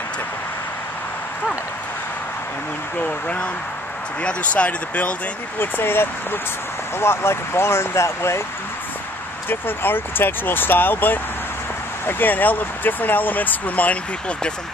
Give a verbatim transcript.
Tipple. Got it. And when you go around to the other side of the building, people would say that looks a lot like a barn that way. Different architectural style, but again, ele different elements reminding people of different